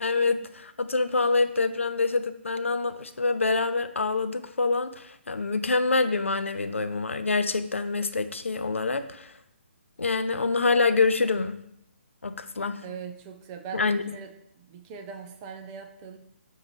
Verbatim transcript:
Evet, oturup ağlayıp depremde yaşadıklarını anlatmıştı ve beraber ağladık falan. Yani mükemmel bir manevi doyumu var gerçekten mesleki olarak. Yani onunla hala görüşürüm o kızla. Evet, çok güzel. Ben bir Yani kere bir kere de hastanede yattım.